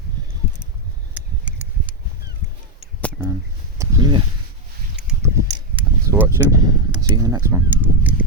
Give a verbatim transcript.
Um, yeah, thanks for watching. I'll see you in the next one.